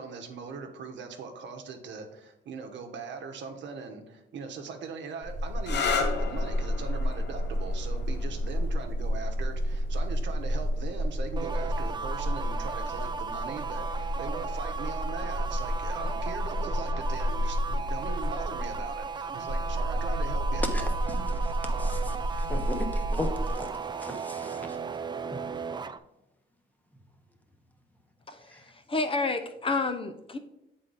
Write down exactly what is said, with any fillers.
on this motor to prove that's what caused it to, you know, go bad or something. And, you know, so it's like they don't, you know, I'm not even paying the money because it's under my deductible. So it'd be just them trying to go after it. So I'm just trying to help them so they can go after the person and try to collect the money. But they want to fight me on that. It's like, I don't care. Don't look like it then. Just don't even bother me about it. It's like, sorry, I'm trying to help you. Hey, Eric, um, can,